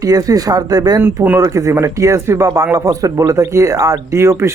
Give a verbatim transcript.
TSP সার দেবেন পনেরো KG, মানে টিএসপি বা বাংলা ফসফেট বলে থাকি, আর ডিওপি